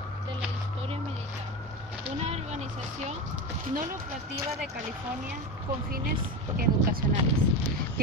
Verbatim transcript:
de la historia militar, una organización no lucrativa de California con fines educacionales.